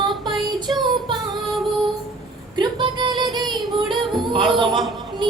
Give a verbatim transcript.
పై చూపావు కృపగల దేవుడవు.